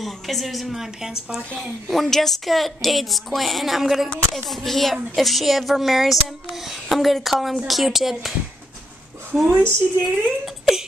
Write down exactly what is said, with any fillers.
Because it was in my pants pocket. And when Jessica dates Quentin, I'm gonna if he if she ever marries him, I'm gonna call him Q-Tip. Who is she dating?